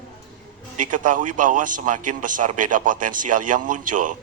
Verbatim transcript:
Diketahui bahwa semakin besar beda potensial yang muncul,